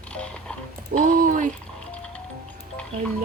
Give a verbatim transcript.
Uy! Hala.